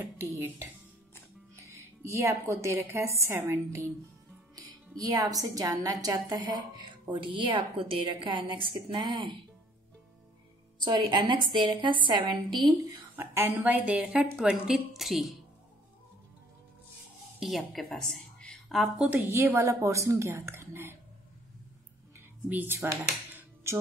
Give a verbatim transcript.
Thirty eight, ये आपको दे रखा है सेवनटीन, ये आपसे जानना चाहता है, और ये आपको दे रखा है एनएक्स कितना है, सॉरी एनएक्स दे रखा है सेवनटीन और एनवाई दे रखा है ट्वेंटी थ्री, ये आपके पास है। आपको तो ये वाला पोर्शन ज्ञात करना है, बीच वाला।